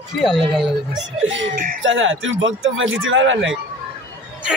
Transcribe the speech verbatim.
কি আল্লাহ আল্লাহ চাচা তুমি বক্তব্য দিতে পারবে না